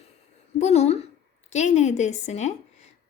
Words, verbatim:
Bunun G N D'sini